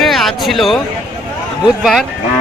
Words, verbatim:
আজ ছিল বুধবার।